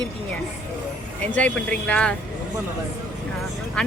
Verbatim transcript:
இருக்கீங்க? என்ஜாய் பண்றீங்களா? ரொம்ப நல்லா இருக்கு.